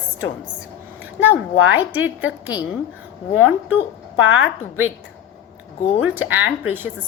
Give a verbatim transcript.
stones. Now, why did the king want to part with gold and precious